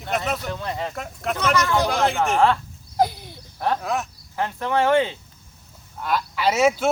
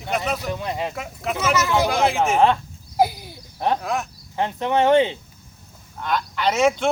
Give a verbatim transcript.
कसला कसला दिसतो बघा किती हँडसम आहे होय. अरे तू